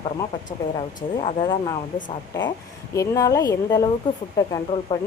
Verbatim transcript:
அப்புறமா பச்சை பயிறு அவிச்சது அதை தான் நான் வந்து சாப்பிட்டேன். என்னால் எந்த அளவுக்கு ஃபுட்டை கண்ட்ரோல் பண்ணி